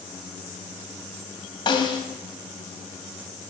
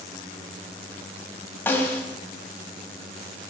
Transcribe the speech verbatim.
(no speech)